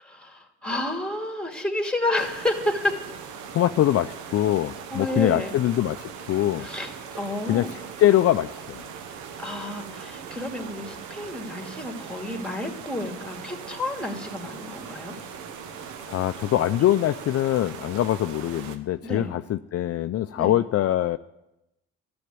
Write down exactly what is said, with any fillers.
아 시기 시간 토마토도 맛있고 뭐 그냥 네. 야채들도 맛있고 그냥 어. 식재료가 맛있어요. 아 그러면 근데 스페인은 날씨가 거의 맑고 약간 쾌청한 날씨가 많은 건가요? 아 저도 안 좋은 날씨는 안 가 봐서 모르겠는데 제가 네. 갔을 때는 네. 사월 달